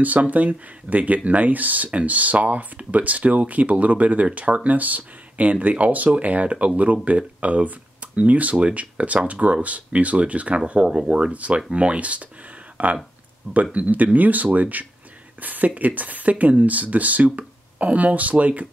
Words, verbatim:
something, they get nice and soft, but still keep a little bit of their tartness, and they also add a little bit of mucilage. That sounds gross. Mucilage is kind of a horrible word. It's like moist. Uh, but the mucilage, thick, it thickens the soup almost like